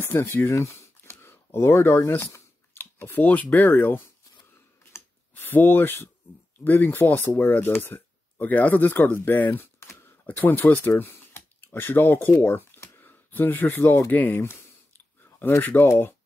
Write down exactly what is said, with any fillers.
Instant Fusion, Allure of Darkness, a Foolish Burial, Foolish Living Fossil, where that does. Okay, I thought this card was banned. A Twin Twister, a Shaddoll Core, Sinister Shaddoll Game, another Shaddoll,